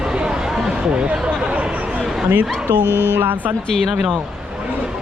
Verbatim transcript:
โอ้โหอันนี้ตรงลานซันจีนะพี่น้อง